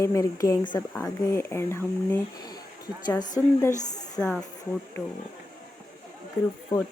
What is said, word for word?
मेरे गैंग सब आ गए एंड हमने खींचा सुंदर सा फोटो, ग्रुप फोटो।